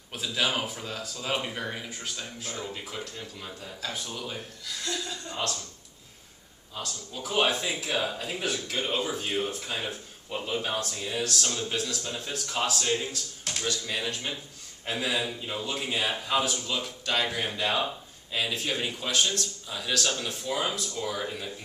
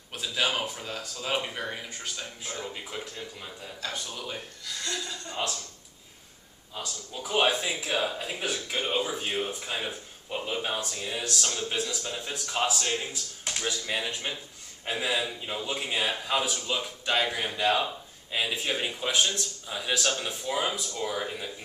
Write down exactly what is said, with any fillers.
with a demo for that, so that'll be very interesting. I'm sure we'll be quick to implement that. Absolutely. Awesome. Awesome. Well, cool. I think uh, I think there's a good overview of kind of what load balancing is, some of the business benefits, cost savings, risk management, and then you know looking at how this would look diagrammed out. And if you have any questions, uh, hit us up in the forums or in the